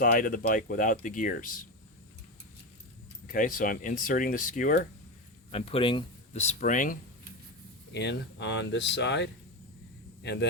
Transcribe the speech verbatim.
side of the bike without the gears. Okay, so I'm inserting the skewer. I'm putting the spring in on this side, and then